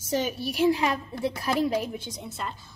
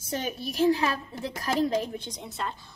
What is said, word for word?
So you can have the cutting blade, which is inside.